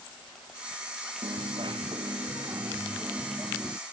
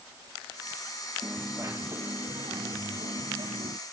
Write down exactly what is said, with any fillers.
(no speech)